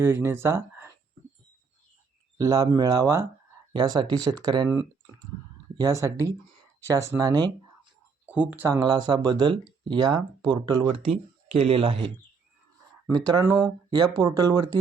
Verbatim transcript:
योजनेचा लाभ मिळावा यासाठी शेतकऱ्यां यासाठी शासनाने खूप चांगला असा बदल या पोर्टलवरती केलेला आहे. मित्रांनो, या पोर्टलवरती